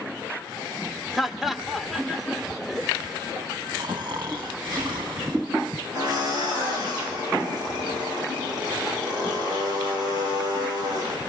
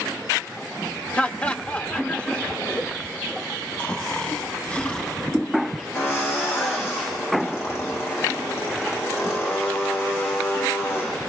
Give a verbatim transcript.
(no speech)